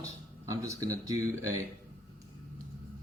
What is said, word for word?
I'm just gonna do a